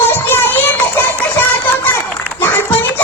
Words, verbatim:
गोष्टी आहेत तशाच तशा आठवतात. लहानपणी